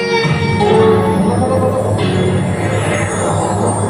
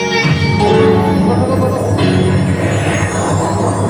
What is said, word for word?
(no speech)